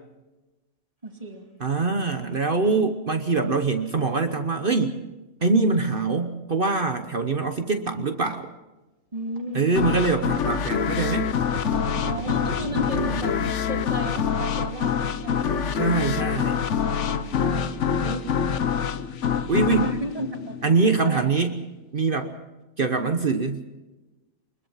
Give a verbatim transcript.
โอเคอ่าแล้วบางทีแบบเราเห็นสมองก็จะจำว่าเอ้ยไอ้นี่มันหาวเพราะว่าแถวนี้มันออกซิเจนต่ำหรือเปล่าอืเออมมันก็เลยแบบหาวหาวแถวเข้าใจไหมอ๋อก็คือมันเป็นแบบกลไกธรรมชาติอย่างว่าใช่ไหมใช่ใช่อุ้ยอุ้ยงั้นคำถามต่อไปอันนี้คำถามนี้มีแบบเกี่ยวกับหนังสือ